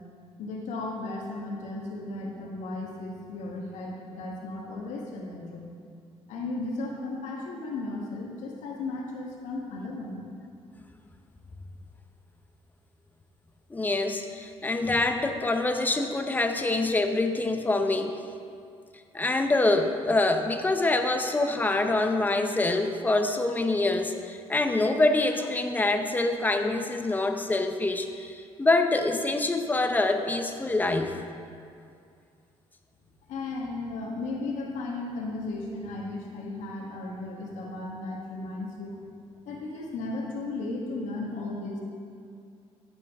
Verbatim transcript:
The tone where someone tells you that advice is your head does not always tell the truth. And you deserve compassion from yourself just as much as from other one. Yes, and that conversation could have changed everything for me. And uh, uh, because I was so hard on myself for so many years, and nobody explained that self kindness is not selfish but essential for a peaceful life. And uh, maybe the final conversation I wish I had earlier is the one that reminds you that it is never too late to learn all this.